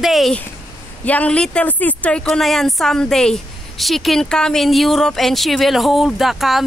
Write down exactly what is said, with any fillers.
Day, yung little sister ko na yan, someday, she can come in Europe and she will hold the camera.